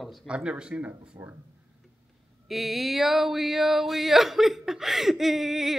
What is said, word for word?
I've never seen that before. E O E O E O E O.